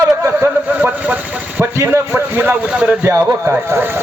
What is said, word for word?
कसं पतीनं पत्नीला उत्तर द्यावं काय?